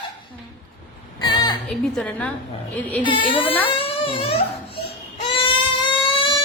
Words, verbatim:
এর ভিতরে না, এভাবে না।